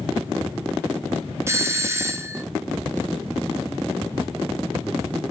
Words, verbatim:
(no speech)